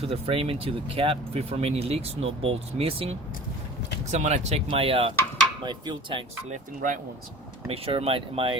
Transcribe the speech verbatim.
to the frame and to the cap, free from any leaks, no bolts missing. So I'm gonna check my uh, my fuel tanks, left and right ones. Make sure my my